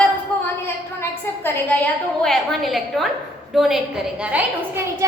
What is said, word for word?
अगर उसको one electron accept करेगा या तो वो वन इलेक्ट्रॉन डोनेट करेगा, राइट। उसके नीचे